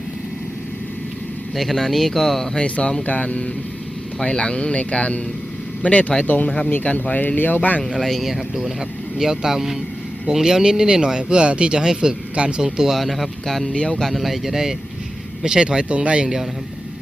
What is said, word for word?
ในขณะนี้ก็ให้ซ้อมการถอยหลังในการไม่ได้ถอยตรงนะครับมีการถอยเลี้ยวบ้างอะไรอย่างเงี้ยครับดูนะครับเลี้ยวตามวงเลี้ยวนิดนิดหน่อยเพื่อที่จะให้ฝึกการทรงตัวนะครับการเลี้ยวการอะไรจะได้ไม่ใช่ถอยตรงได้อย่างเดียวนะครับ